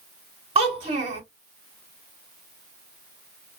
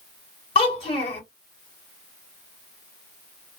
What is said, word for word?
Enter.